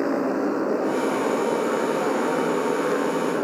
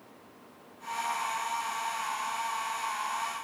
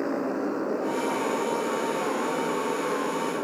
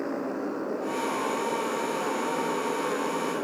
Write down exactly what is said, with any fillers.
(no speech)